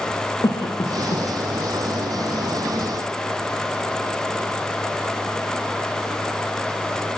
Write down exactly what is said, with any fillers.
(no speech)